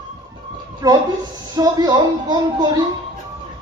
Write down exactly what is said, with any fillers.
প্রতিচ্ছবি অঙ্কন করি